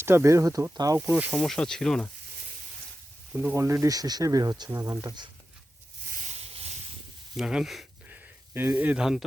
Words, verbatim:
টা বের হতো তাও কোনো সমস্যা ছিল না, কিন্তু অলরেডি শেষে বের হচ্ছে না ধানটার। দেখেন এই ধানটা